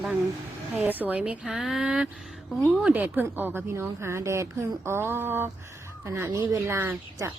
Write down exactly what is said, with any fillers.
บังให้สวยไหมคะโอ้แดดเพิ่งออกค่ะพี่น้องค่ะแดดเพิ่งออกขณะนี้เวลาจะ